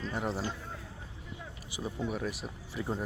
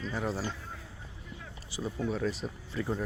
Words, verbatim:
narrow than so the Punga race frequent